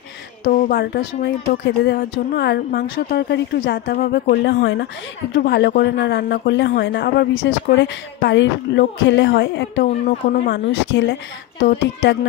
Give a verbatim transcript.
তো বারোটার সময় তো খেতে দেওয়ার জন্য। আর মাংস তরকারি একটু যাতাভাবে করলে হয় না, একটু ভালো করে না রান্না করলে হয় না, আবার বিশেষ করে বাড়ির লোক খেলে হয়, একটা অন্য কোনো মানুষ খেলে তো ঠিকঠাক না